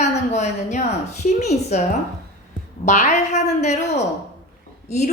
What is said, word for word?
하는 거에는요 힘이 있어요. 말하는 대로